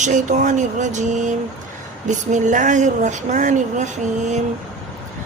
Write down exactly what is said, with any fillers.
الشيطان الرجيم بسم الله الرحمن الرحيم